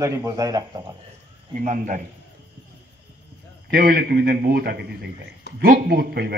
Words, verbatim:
ইমানদারি বজায় রাখতে হবে, ইমানদারি কে হইলে তুমি যেন বহুত আগে দিয়ে যাইবাই, দুঃখ বহুত পাইবা।